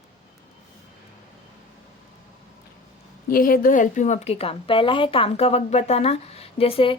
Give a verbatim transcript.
ये है दो हेल्प हिम अप के काम। पहला है काम का वक्त बताना, जैसे